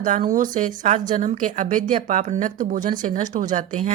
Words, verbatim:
दानुओं से सात जन्म के अभेद्य पाप नक्त भोजन से नष्ट हो जाते हैं।